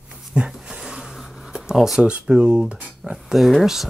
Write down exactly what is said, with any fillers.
Also spilled right there, so